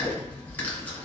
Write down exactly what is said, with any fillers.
(no speech)